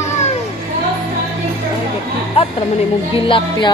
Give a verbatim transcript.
At naman yung bilak ya.